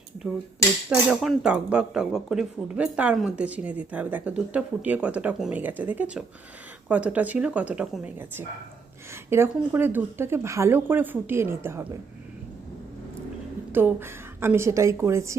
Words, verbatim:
দুধটা যখন টকবক টকবক করে ফুটবে তার মধ্যে চিনি দিতে হবে। দেখো দুধটা ফুটিয়ে কতটা কমে গেছে, দেখেছো কতটা ছিল কতটা কমে গেছে। এরকম করে দুধটাকে ভালো করে ফুটিয়ে নিতে হবে। তো আমি সেটাই করেছি।